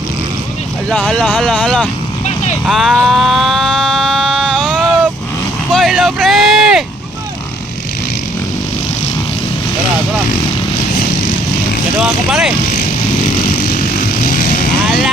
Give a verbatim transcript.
Hala, hala, hala, hala. Ah, oh, boy, lo, pre. Tara, tara. Ganda nga, kumpare.